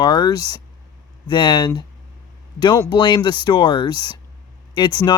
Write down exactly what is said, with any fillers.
stores, then don't blame the stores. It's not